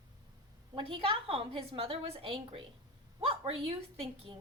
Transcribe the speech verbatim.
When he got home, his mother was angry. "What were you thinking?"